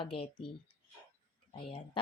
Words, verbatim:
spaghetti. Ayan.